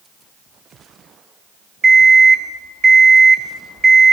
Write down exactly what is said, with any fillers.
(no speech)